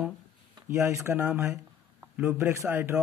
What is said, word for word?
यह इसका नाम है लुब्रेक्स आई ड्रॉप।